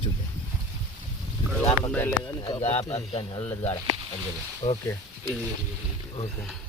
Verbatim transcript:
okay okay